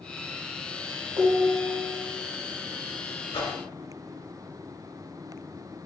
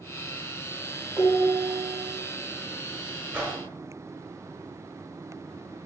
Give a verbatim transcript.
(no speech)